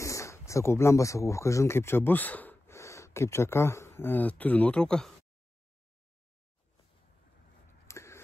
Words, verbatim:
Sakau, blemba, sakau, kažin kaip čia bus, kaip čia ką, e, turiu nuotrauką.